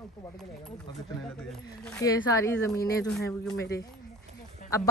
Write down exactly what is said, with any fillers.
ये सारी ज़मीनें जो हैं वो मेरे